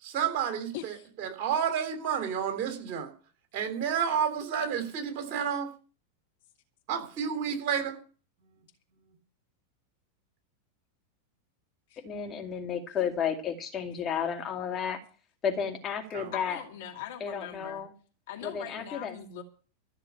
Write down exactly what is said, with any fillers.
Somebody spent, spent all their money on this junk, and now all of a sudden it's fifty percent off? A few weeks later? And then they could like exchange it out and all of that. But then after no, that, I don't know. I don't, I don't know. I know well, then right after now that, you look